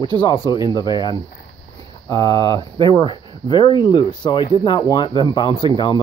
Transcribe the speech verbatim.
which is also in the van. Uh, they were very loose, so I did not want them bouncing down the